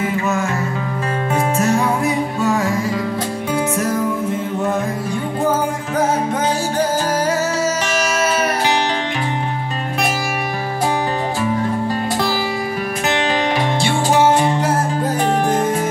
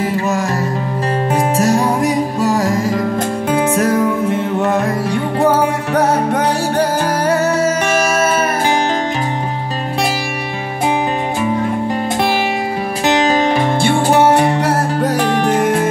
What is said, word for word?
why, you tell me why, you tell me why you want me back, baby.